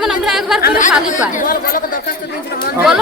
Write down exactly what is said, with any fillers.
আমরা একবার করে পানি পাই।